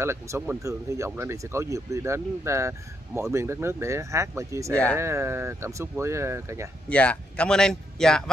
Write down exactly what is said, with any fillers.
đó là cuộc sống bình thường. Hy vọng Randy sẽ có dịp đi đến uh, mọi miền đất nước để hát và chia sẻ dạ. cảm xúc với uh, cả nhà. Dạ, cảm ơn anh. Dạ.